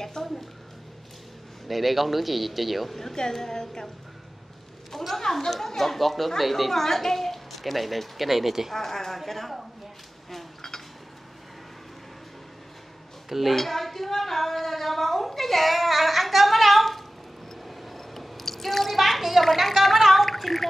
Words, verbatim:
Dạ tốt nè. Đây đây gót nước gì cho Diệu? Nước cọc. Con nước không? Gót nước nha. Gót gót nước đi đi. Cái cái này này, cái này này chị. À à cái đó. À. Cái ly. Rồi, chưa rồi bà uống cái gì? Ăn cơm ở đâu? Chưa đi bán gì rồi mình ăn cơm ở đâu?